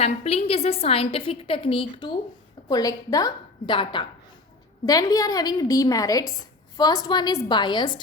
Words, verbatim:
sampling is a scientific technique to collect the data. Then we are having demerits. First one is biased.